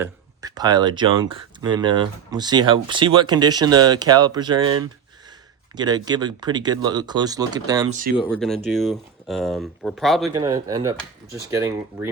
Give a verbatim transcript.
pile of junk, and uh, we'll see how see what condition the calipers are in. Get a give a pretty good look, close look at them. See what we're gonna do. Um, we're probably gonna end up just getting re